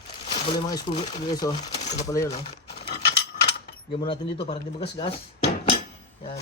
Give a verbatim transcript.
Ito pala yung mga screw guys, oh. Ito pala yun, oh. Lagyan mo natin dito para hindi magasgas. Yan.